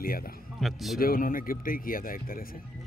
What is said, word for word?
लिया था। अच्छा। मुझे उन्होंने गिफ्ट ही किया था एक तरह से।